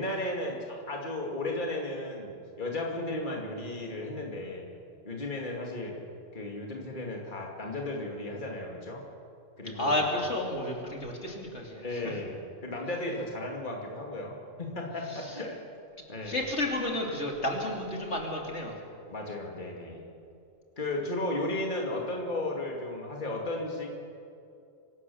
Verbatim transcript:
옛날에는 저 아주 오래전에는 여자분들만 요리를 했는데 요즘에는 사실 그 요즘 세대는 다 남자들도 요리하잖아요. 그죠? 아, 그리고 그렇죠. 뭐 그런 게 어디 있겠습니까, 이제. 예. 그 남자들이 더 잘하는 것 같기도 하고요. 예. 셰프들 보면은 그저 남성분들이 좀 많은 것 같긴 해요. 맞아요. 네네. 그 주로 요리는 어떤 거를 좀 하세요? 어떤 식